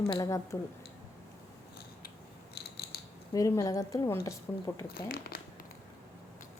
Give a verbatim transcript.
மிளகாத்தூள், வெறும் மிளகாத்தூள் ஒன்றரை ஸ்பூன் போட்டிருக்கேன்.